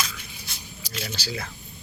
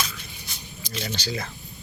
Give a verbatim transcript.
Wala na sila.